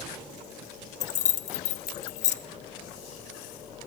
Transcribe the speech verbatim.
(no speech)